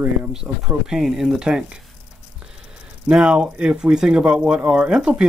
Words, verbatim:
grams of propane in the tank. Now, if we think about what our enthalpy